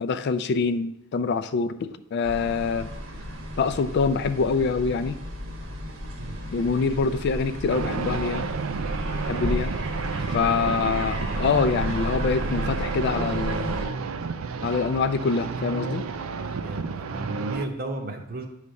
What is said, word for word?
ادخل شيرين، تامر عاشور، آه بقى سلطان بحبه قوي قوي يعني. ومنير برضو في اغاني كتير قوي بحبها ليها، بحب ليها. فا اه يعني اللي هو بقيت منفتح كده على ال... على الانواع دي كلها، فاهم قصدي؟ منير دوت ما بحبلوش